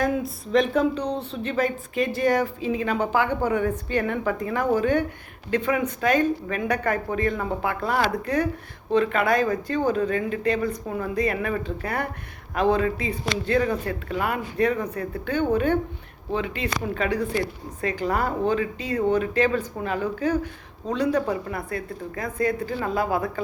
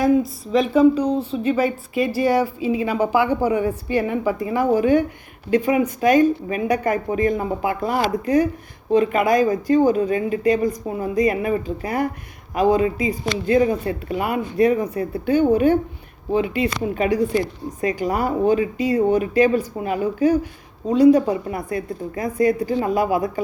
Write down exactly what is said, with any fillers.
Friends, welcome to Suji bytes KGF. இன்றைக்கி நம்ம பார்க்க போகிற ரெசிபி என்னென்னு பார்த்தீங்கன்னா, ஒரு டிஃப்ரெண்ட் ஸ்டைல் வெண்டைக்காய் பொரியல் நம்ம பார்க்கலாம். அதுக்கு ஒரு கடாய் வச்சு ஒரு ரெண்டு டேபிள் ஸ்பூன் வந்து எண்ணெய் விட்டுருக்கேன். ஒரு டீஸ்பூன் ஜீரகம் சேர்த்துக்கலாம். ஜீரகம் சேர்த்துட்டு ஒரு ஒரு டீஸ்பூன் கடுகு சே சேர்க்கலாம். ஒரு டீ ஒரு டேபிள் ஸ்பூன் அளவுக்கு உளுந்த பருப்பு நான் சேர்த்துட்ருக்கேன். சேர்த்துட்டு நல்லா வதக்கலாம்.